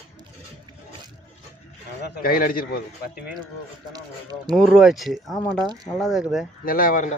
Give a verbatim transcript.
கையில் அடிச்சிட்டு போகுது. பத்து மீன் நூறுரூவா ஆச்சு. ஆமாண்டா, நல்லா தான் இருக்குதே. நல்லா வரண்டா.